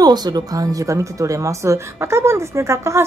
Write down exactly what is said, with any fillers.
をする感じが見て取れます。まあ、多分ですね、高橋